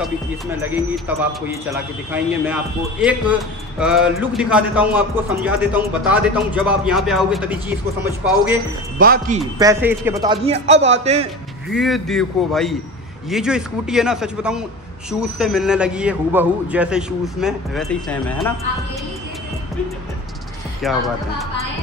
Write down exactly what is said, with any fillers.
कभी इसमें लगेंगी तब आपको ये चला के दिखाएंगे। मैं आपको एक लुक दिखा देता हूँ, आपको समझा देता हूँ, बता देता हूँ। जब आप यहाँ पे आओगे तभी चीज़ को समझ पाओगे। बाकी पैसे इसके बता दिए। अब आते हैं, ये देखो भाई, ये जो स्कूटी है ना, सच बताऊँ शूज़ से मिलने लगी है हूबहू, जैसे शूज़ में वैसे ही सेम है, है ना? क्या बात है।